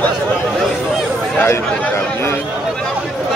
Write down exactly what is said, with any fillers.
Aí,